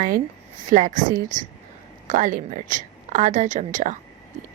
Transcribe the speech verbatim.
flax seeds, काली मिर्च आधा चमचा,